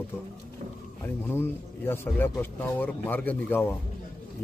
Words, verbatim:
होतं आणि म्हणून या सगळ्या प्रश्नावर मार्ग निघावा